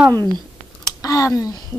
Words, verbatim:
Um, um,